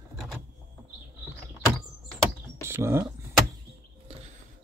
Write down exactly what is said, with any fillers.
Just like that.